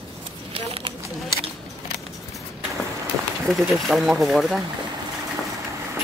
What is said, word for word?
Deixa eu testar uma borda.